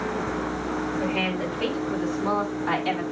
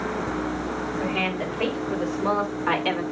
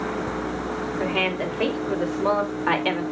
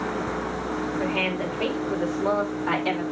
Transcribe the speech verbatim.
So hand and feet, because it's the smallest I ever